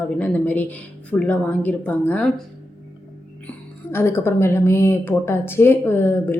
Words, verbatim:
அப்படின்னா இந்த மாதிரி ஃபுல்லாக வாங்கியிருப்பாங்க. அதுக்கப்புறம் எல்லாமே போட்டாச்சு.